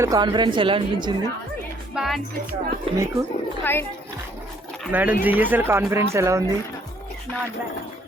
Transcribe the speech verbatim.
Conference ఎలా అనిపించింది? బాగా అనిపించింది. మీకు? మేడం జిఎస్ఎల్ కాన్ఫరెన్స్ ఎలా ఉంది? Not bad.